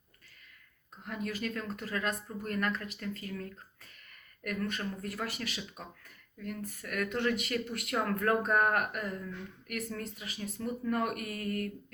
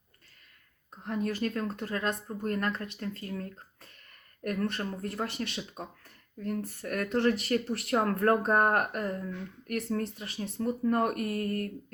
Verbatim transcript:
Kochani, już nie wiem, który raz próbuję nagrać ten filmik. Muszę mówić właśnie szybko. Więc to, że dzisiaj puściłam vloga, jest mi strasznie smutno i